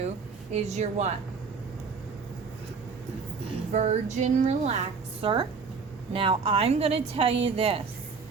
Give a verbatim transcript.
is your what? Virgin relaxer. Now I'm going to tell you this.